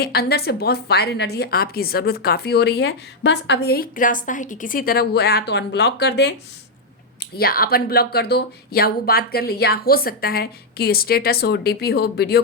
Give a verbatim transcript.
अंदर से बहुत फायर एनर्जी है, आपकी ज़रूरत काफ़ी हो रही है। बस अब यही रास्ता है कि किसी तरह वो या तो अनब्लॉक कर दें या आप अनब्लॉक कर दो या वो बात कर ले, या हो सकता है कि स्टेटस हो, डीपी हो, वीडियो